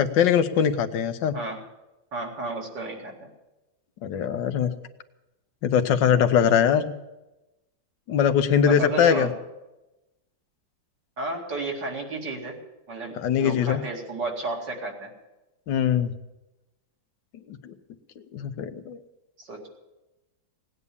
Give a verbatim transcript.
सकते हैं लेकिन उसको नहीं खाते हैं ऐसा। हाँ हाँ हाँ, उसको नहीं खाता। अरे यार, ये तो अच्छा खासा टफ लग रहा है यार। मतलब कुछ हिंट दे अब सकता है क्या? बताओ। हाँ, तो ये खाने की चीज है। मतलब खाने की लोग चीज है। खाते हैं इसको, बहुत शौक से खाते हैं। हम्म। सोचो।